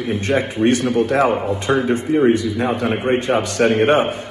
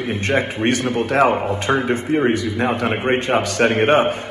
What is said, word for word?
inject reasonable doubt, alternative theories. You've now done a great job setting it up.